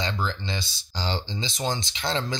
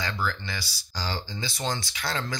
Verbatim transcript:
elaborateness. Uh, and this one's kind of